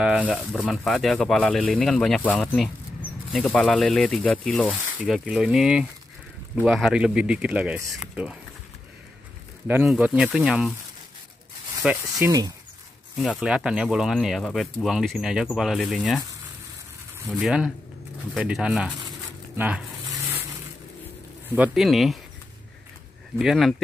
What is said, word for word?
nggak bermanfaat ya. Kepala lele ini kan banyak banget nih. Ini kepala lele tiga kilo. tiga kilo ini dua hari lebih dikit lah guys gitu. Dan gotnya tuh nyampe sini. Ini nggak kelihatan ya bolongannya ya. Pak Pet buang di sini aja kepala lelenya. Kemudian sampai di sana. Nah, got ini dia nanti